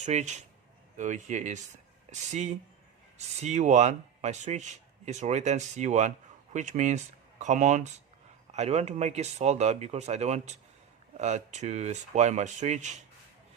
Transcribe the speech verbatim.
switch. So here is C, C one. My switch is written C one, which means commons. I don't want to make it solder because I don't want uh, to spoil my switch.